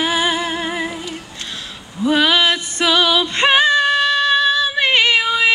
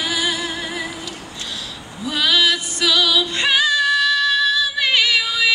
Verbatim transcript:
was so proudly we